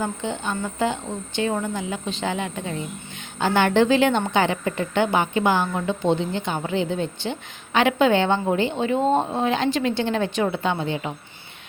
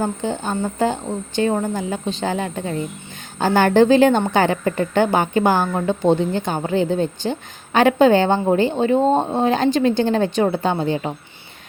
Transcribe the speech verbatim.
നമുക്ക് അന്നത്തെ ഉച്ചയൂണ് നല്ല കുശാലായിട്ട് കഴിയും. നടുവിൽ നമുക്ക് അരപ്പിട്ടിട്ട് ബാക്കി ഭാഗം കൊണ്ട് പൊതിഞ്ഞ് കവർ ചെയ്ത് വെച്ച് അരപ്പ് വേവാൻ കൂടി ഒരു അഞ്ച് മിനിറ്റ് ഇങ്ങനെ വെച്ച് കൊടുത്താൽ മതി കേട്ടോ.